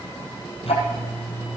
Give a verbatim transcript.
(no speech)